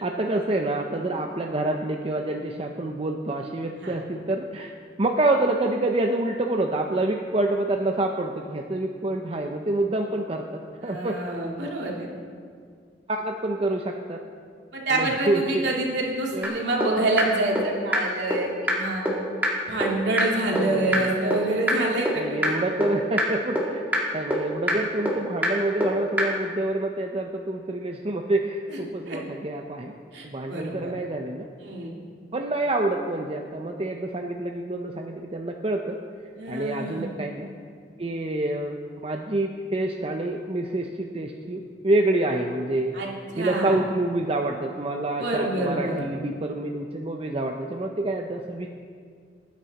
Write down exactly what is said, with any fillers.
आता कसं आहे ना, आता जर आपल्या घरातले किंवा ज्यांच्याशी आपण बोलतो अशी व्यक्ती असतील तर मग काय होतं ना, कधी-कधी याचं उलटं पण होतं. आपला वीक पॉइंट मग त्यांना सापडतो, की ह्याचं वीक पॉइंट हा आहे. मग ते मुद्दाम पण करतात. हां, बरोबर आहे. ताकद पण करू शकतात मग आणि त्यावेळेला तुम्ही कधीतरी तो सिनेमा बघायलाच जायचं टाळलंय किंवा भांडण झालंय असं वगैरे झालंय का नाही, कधी? एवढं तर नाही, नाही, एवढं जर तुमचं भांडण वगैरे झालं असेल या मुद्द्यावर, मग त्याचा अर्थ तुमचं रिलेशनमध्ये खूपच मोठा गॅप आहे. भांडण तर बरोबर. नाही झालेलं. हं. पण नाही आवडत म्हणजे आता मग ते एकदा सांगितलं, की दोनदा सांगितलं, की त्यांना कळतं आणि अजून एक काय ना, की अ, माझी टेस्ट आणि मिसेसची टेस्ट ही वेगळी आहे. म्हणजे तिला अच्छा. साउथ मूव्हीज आवडतात. मला अशा बरं, बरं, मराठी, बरं. दीपक मिलचे मूव्हीज आवडतात. त्याच्यामुळे ते काय आता असं